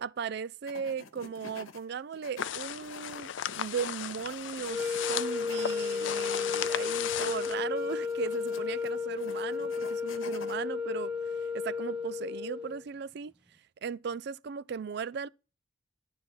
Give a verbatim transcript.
aparece como, pongámosle, un demonio zombie ahí todo raro, que se suponía que era ser humano, porque es un ser humano, pero está como poseído, por decirlo así. Entonces como que muerde al